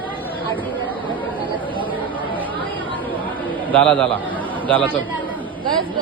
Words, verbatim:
झाला झाला झाला चल.